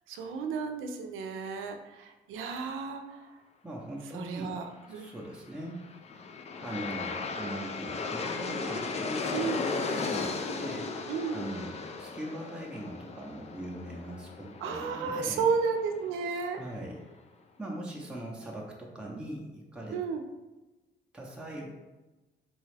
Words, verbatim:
そうなんですね。いや、まあ、ほんとそれには、うん。そうですね。あの、なんて言うんでしょう、まあ、イギリスにも行って、うん。あの、スキューバダイビングとかも有名なスポットなのああ、そうで、なんですね。はい。まあ、もしその砂漠とかに行かれうん。た際